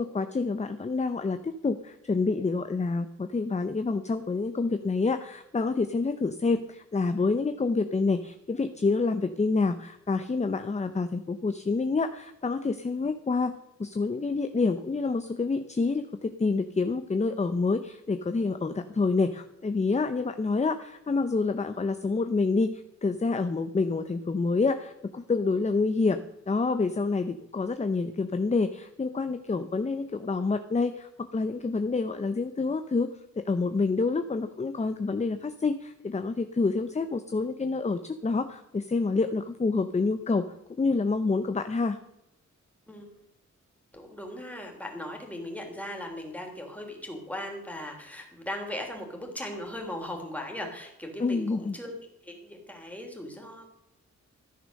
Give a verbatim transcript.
quá trình mà bạn vẫn đang, gọi là, tiếp tục chuẩn bị để, gọi là, có thể vào những cái vòng trong của những công việc này á, bạn có thể xem xét thử xem là với những cái công việc này này, cái vị trí nó làm việc như nào. Và khi mà bạn, gọi là, vào thành phố Hồ Chí Minh á, bạn có thể xem xét qua một số những cái địa điểm cũng như là một số cái vị trí để có thể tìm được kiếm một cái nơi ở mới để có thể ở tạm thời này. Tại vì á, như bạn nói á, a, mặc dù là bạn, gọi là, sống một mình đi, thực ra ở một mình ở một thành phố mới á, nó cũng tương đối là nguy hiểm. Đó, về sau này thì cũng có rất là nhiều những cái vấn đề liên quan đến, kiểu, vấn đề như kiểu bảo mật này, hoặc là những cái vấn đề, gọi là, riêng tư các thứ. Để ở một mình đôi lúc là nó cũng có cái vấn đề là phát sinh, thì bạn có thể thử xem xét một số những cái nơi ở trước đó để xem là liệu nó có phù hợp với nhu cầu cũng như là mong muốn của bạn ha. Ừm. Cũng đúng ha. Bạn nói thì mình mới nhận ra là mình đang, kiểu, hơi bị chủ quan và đang vẽ ra một cái bức tranh nó hơi màu hồng quá nhỉ? Kiểu như, mình cũng Ừm. chưa nghĩ đến những cái rủi ro